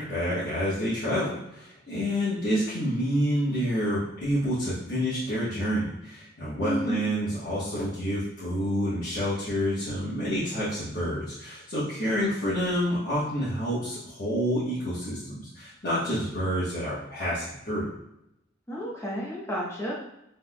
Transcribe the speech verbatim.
back as they travel. And this can mean they're able to finish their journey. Now, wetlands also give food and shelter to many types of birds. So caring for them often helps whole ecosystems, not just birds that are passing through. Okay, I gotcha.